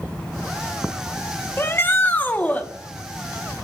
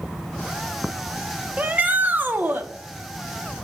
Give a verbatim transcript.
No!